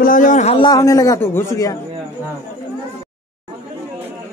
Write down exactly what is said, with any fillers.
जब हल्ला होने लगा तो घुस गया।